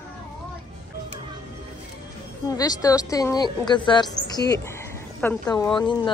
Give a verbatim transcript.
Вижте още едни газарски панталони на